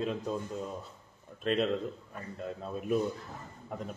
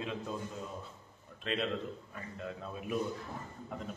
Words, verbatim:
ಇರೋಂಥ ಒಂದು ಟ್ರೇಲರ್ ಅದು. ಆ್ಯಂಡ್ ನಾವೆಲ್ಲೂ ಅದನ್ನು